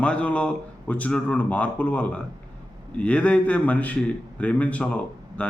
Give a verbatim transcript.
సమాజంలో వచ్చినటువంటి మార్పుల వల్ల ఏదైతే మనిషి ప్రేమించాలో దాన్ని